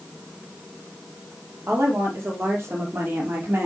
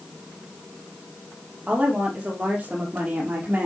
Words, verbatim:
All I want is a large sum of money at my command.